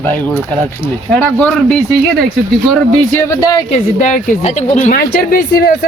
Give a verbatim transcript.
ভাই গরু কারাচ্ছি এটা গরুর বিসি কি দেখছ তুই গরুর বিসি হবে দেড় কেজি দেড় কেজি মাছের বিসি আছে